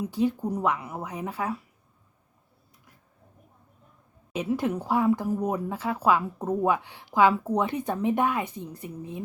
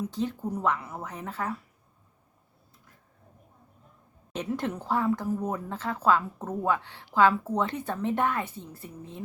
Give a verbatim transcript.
คิดคุณหวังเอาไว้นะคะเห็นถึงความกังวลนะคะความกลัวความกลัวที่จะไม่ได้สิ่งสิ่งนี้